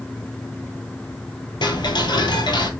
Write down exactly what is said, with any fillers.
(no speech)